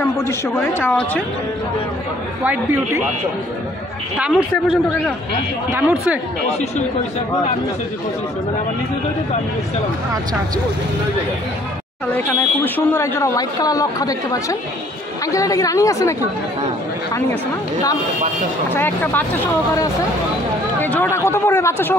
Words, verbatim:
পঁচিশশো করে চাওয়া হচ্ছে। হোয়াইট বিউটি দাম উঠছে পর্যন্ত কাকা? দাম উঠছে? আচ্ছা আচ্ছা, তাহলে এখানে খুবই সুন্দর এক জোড়া হোয়াইট কালার লক্ষা দেখতে পাচ্ছেন। আঙ্কেল এটা কি রানিং আছে নাকি? রানিং আছে না? দাম আচ্ছা, একটা বাচ্চা সহকারে আছে। এই জোড়াটা কত পড়বে বাচ্চা সহ?